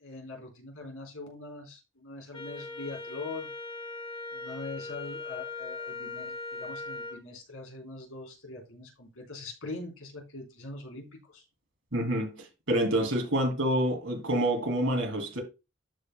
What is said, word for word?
en la rutina también hace unas una vez al mes biatlón, una vez al a eh, al bime digamos, en el bimestre hace unas dos triatlones completas, sprint, que es la que utilizan los olímpicos. Ujú. Pero entonces, ¿cuánto cómo cómo maneja usted?